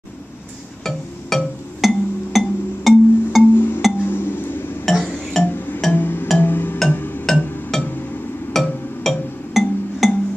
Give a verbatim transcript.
(no speech)